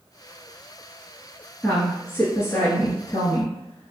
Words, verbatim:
Come, sit beside me, tell me,